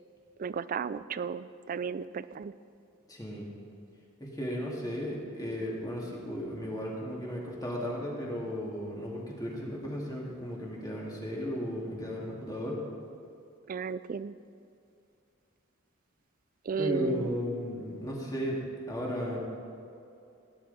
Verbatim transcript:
me costaba mucho también despertarme. Sí. Es que no sé, eh, bueno, sí, pues, a mí igual como que me costaba tarde, pero no porque estuviera haciendo cosas, sino que como que me quedaba en el cel o me quedaba en el computador. Ah, entiendo. Pero, Y no sé, ahora